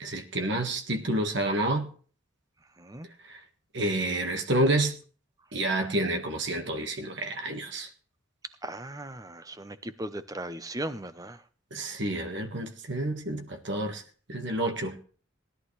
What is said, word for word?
es el que más títulos ha ganado. Ujú. Eh, The Strongest ya tiene como ciento diecinueve años. Ah, son equipos de tradición, ¿verdad? Sí, a ver cuántos tienen, ciento catorce, es del ocho.